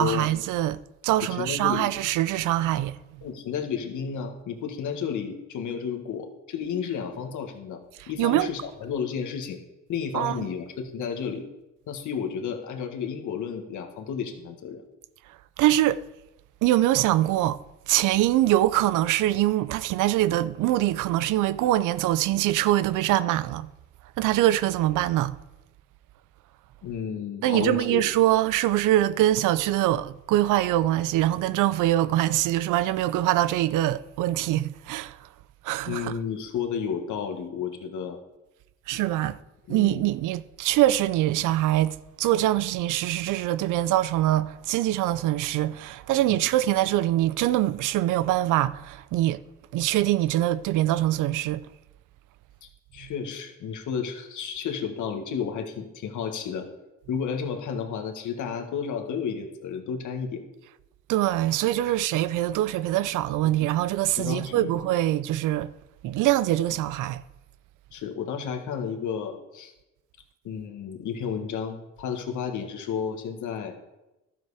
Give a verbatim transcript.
孩子造成的伤害是实质伤害耶。存在这里是因呢？你不停在这里就没有这个果，这个因是两方造成的，一有没有？方是小孩做的这件事情，另一方是嗯，你把车停在了这里。那所以我觉得按照这个因果论，两方都得承担责任。但是你有没有想过，前因有可能是因他停在这里的目的，可能是因为过年走亲戚，车位都被占满了，那他这个车怎么办呢？嗯，那你这么好问题。一说，是不是跟小区的规划也有关系，然后跟政府也有关系，就是完全没有规划到这一个问题，嗯，你说的有道理，我觉得，是吧？你你你确实，你小孩做这样的事情，实实质质的对别人造成了经济上的损失，但是你车停在这里，你真的是没有办法，你你确定你真的对别人造成损失？确实你说的是确实有道理，这个我还挺挺好奇的。如果要这么判的话，那其实大家多少都有一点责任，都沾一点。对，所以就是谁赔的多谁赔的少的问题，然后这个司机会不会就是谅解这个小孩？是我当时还看了一个，嗯，一篇文章，它的出发点是说，现在